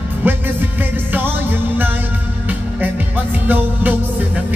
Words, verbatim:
When music made us all unite, and once no close in the